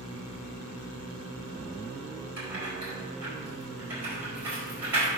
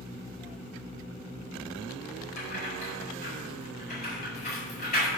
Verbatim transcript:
(no speech)